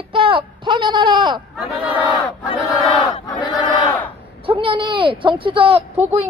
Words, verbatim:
파면하라! 파면하라! 파면하라! 파면하라! 청년이 정치적 도구인